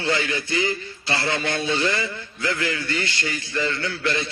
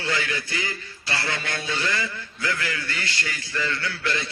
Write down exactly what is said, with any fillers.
gayreti, kahramanlığı ve verdiği şehitlerinin bereketi